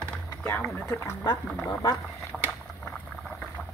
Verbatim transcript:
Cháu mình nó thích ăn bắp, mình bỏ bắp.